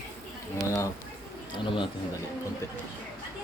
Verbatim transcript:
Mga ano ba natin dali konti.